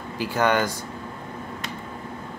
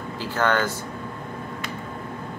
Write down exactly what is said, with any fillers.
because